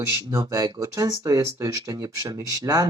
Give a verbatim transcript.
coś nowego. Często jest to jeszcze nieprzemyślane,